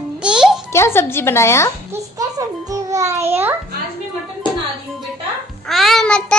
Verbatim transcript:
क्या सब्जी बनाया? किसका सब्जी बनाया? आज मैं मटन बना रही हूँ बेटा। आ, मटन